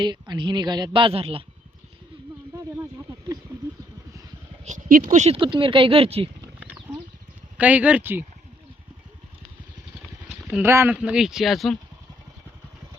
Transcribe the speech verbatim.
आणि ही निघाल्यात बाजारला. इतकुशीत कोथमीर काही घरची काही घरची पण रानात न घ्यायची अजून.